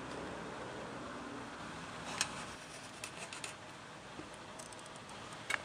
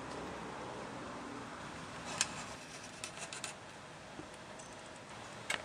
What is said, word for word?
(no speech)